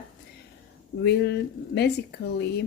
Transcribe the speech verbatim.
will magically